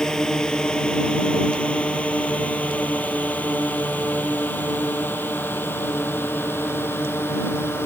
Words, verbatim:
(no speech)